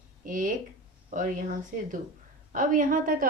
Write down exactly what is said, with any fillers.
एक और यहाँ से दो। अब यहाँ तक